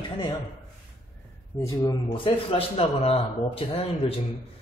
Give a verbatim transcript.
편해요. 근데 지금 뭐 셀프를 하신다거나 뭐 업체 사장님들 지금